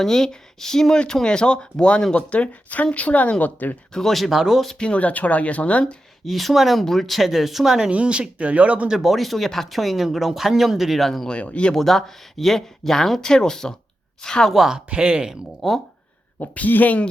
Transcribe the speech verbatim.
힘을 통해서 뭐하는 것들? 산출하는 것들. 그것이 바로 스피노자 철학에서는 이 수많은 물체들, 수많은 인식들, 여러분들 머릿속에 박혀있는 그런 관념들이라는 거예요. 이게 뭐다? 이게 양태로서 사과, 배, 뭐, 어? 뭐 비행기,